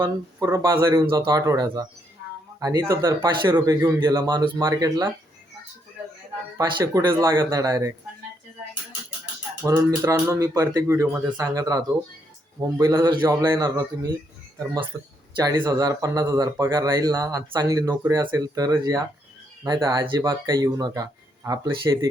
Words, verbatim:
पण पूर्ण बाजार येऊन जातो आठवड्याचा. आणि इथं तर पाचशे रुपये घेऊन गेला माणूस मार्केटला, पाचशे कुठेच लागत नाही डायरेक्ट. म्हणून मित्रांनो मी प्रत्येक व्हिडिओमध्ये सांगत राहतो, मुंबईला जर जॉबला येणार ना तुम्ही तर मस्त चाळीस हजार पन्नास हजार पगार राहील ना आणि चांगली नोकरी असेल तरच या, नाही तर अजिबात काही येऊ नका. आपलं शेती